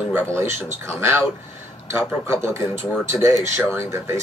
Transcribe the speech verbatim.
Revelations come out. Top Republicans were today showing that they